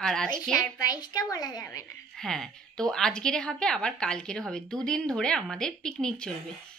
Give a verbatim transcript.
আর আজকে সারপ্রাইজটা বলা যাবে না। হ্যাঁ, তো আজকের হবে আবার কালকের হবে, দুদিন ধরে আমাদের পিকনিক চলবে।